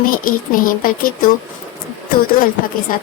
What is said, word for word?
मैं एक नहीं बल्कि दो दो दो अल्फा के साथ